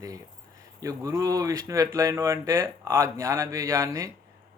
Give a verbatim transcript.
ఈ గురువు విష్ణువు ఎట్లయిన అంటే ఆ జ్ఞాన బీజాన్ని